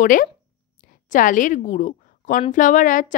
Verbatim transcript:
করে চালের গুঁড়ো, কর্নফ্লাওয়ার আর